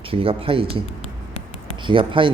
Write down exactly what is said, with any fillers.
주기가 파이지. 주기가 파이